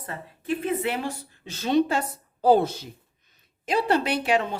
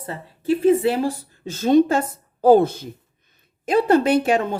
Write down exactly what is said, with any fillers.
que fizemos juntas hoje. Eu também quero mostrar